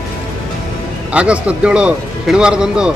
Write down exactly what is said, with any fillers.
August ಹದಿನೇಳು ಶನಿವಾರದಂದು